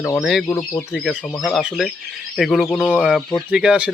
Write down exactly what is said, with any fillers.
অনেকগুলো পত্রিকার সমাহার। আসলে এগুলো কোনো পত্রিকা